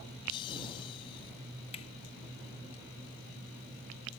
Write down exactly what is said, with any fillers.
(no speech)